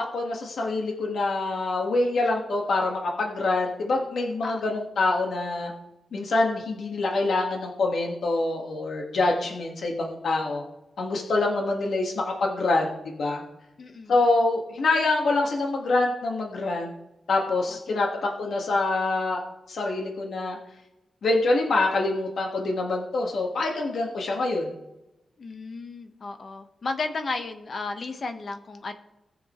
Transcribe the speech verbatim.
Ako na sa sarili ko na way niya lang 'to para makapag-rant, 'di ba may mga Oo. gano'ng tao na minsan hindi nila kailangan ng komento or judgment sa ibang tao. Ang gusto lang naman nila is makapag-rant, 'di ba? So, Mm. hinahayaan ko lang silang mag-rant ng mag-rant tapos Okey. tinatatak ko na sa sarili ko na eventually makakalimutan ko din naman 'to, so pakikinggan ko siya ngayon. Hmm, oo. Maganda nga yun, ah, listen lang kung at